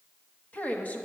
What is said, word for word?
Harry was